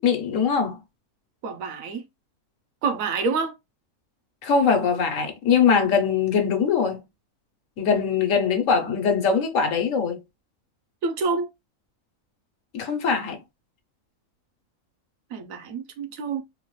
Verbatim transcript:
Mịn đúng không? Quả vải. Quả vải đúng không? Không phải quả vải, nhưng mà gần gần đúng rồi. Gần gần đến quả, gần giống cái quả đấy rồi. Chum chum. Không phải. Phải vải chum chum.